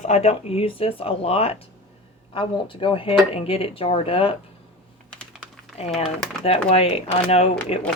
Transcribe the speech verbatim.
I don't use this a lot, I want to go ahead and get it jarred up, and that way I know it will